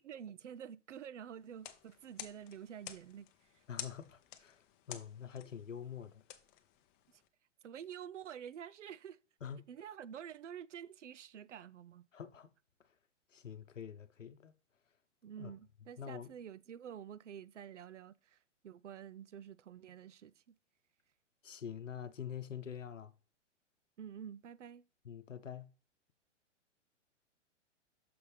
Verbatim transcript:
听着以前的歌，然后就不自觉的流下眼泪。嗯，那还挺幽默的。怎么幽默？人家是，人家很多人都是真情实感，好吗？行，可以的，可以的。嗯，那下次有机会我们可以再聊聊有关就是童年的事情。行，那今天先这样了。嗯嗯，拜拜。嗯，拜拜。